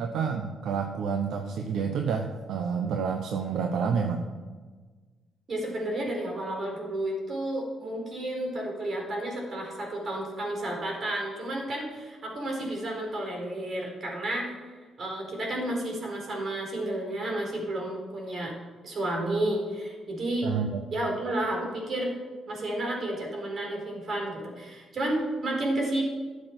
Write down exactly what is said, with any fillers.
Apa kelakuan toksik dia itu udah, eee, berlangsung berapa lama emang? Ya sebenarnya dari awal-awal dulu itu mungkin baru kelihatannya setelah satu tahun kami sahabatan, cuman kan aku masih bisa mentolerir karena, eee, kita kan masih sama-sama single-nya, masih belum punya suami. Jadi, Heeh. ya udahlah aku pikir masih enak lah diajak temenan, having fun gitu. Cuman makin ke si